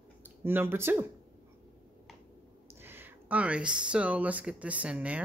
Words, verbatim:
number two. All right, so let's get this in there.